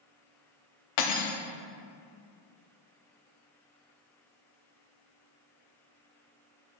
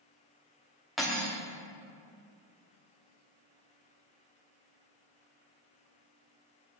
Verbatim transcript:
(no speech)